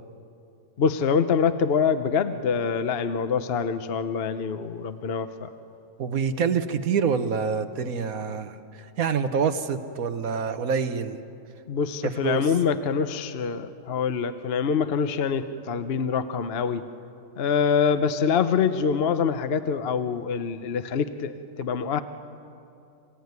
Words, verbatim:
بُص، لو أنت مرتّب ورقك بجد لأ، الموضوع سهل إن شاء الله يعني وربنا يوفقك. وبيكلّف كتير والّا الدنيا يعني متوسط والّا قليل بُص، في العموم ما كفلوس؟ كانوش هاقول لك، في العموم ما كانوش يعني طالبين رقم أوي، آآ بس الaverage ومعظم الحاجات أو ال اللي تخلّيك ت تبقى مؤه